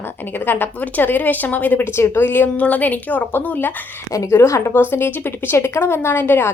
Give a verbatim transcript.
എനിക്കത് കണ്ടപ്പോൾ ഒരു ചെറിയൊരു വിഷമം ഇത് പിടിച്ച് കിട്ടുമോ ഇല്ലയോ എന്നുള്ളത് എനിക്ക് ഉറപ്പൊന്നുമില്ല. എനിക്കൊരു ഹൺഡ്രഡ് പെർസെൻറ്റേജ് പിടിപ്പിച്ചെടുക്കണം എന്നാണ് എൻ്റെ ഒരു